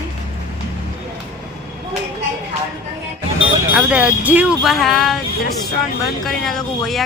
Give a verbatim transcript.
આ બધા હજી ઉભા હા રેસ્ટોરન્ટ બંધ કરીને આ લોકો વયા